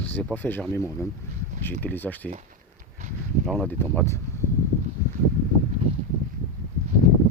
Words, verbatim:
Je ne les ai pas fait germer moi-même. J'ai été les acheter. Là, on a des tomates.